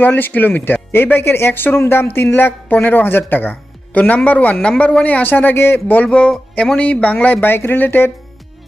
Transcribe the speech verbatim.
চুয়াল্লিশ কিলোমিটার। এই বাইকের এক শোরুম দাম তিন লাখ পনেরো হাজার টাকা। তো নাম্বার ওয়ান নাম্বার ওয়ানে আসার আগে বলবো এমনই বাংলায় বাইক রিলেটেড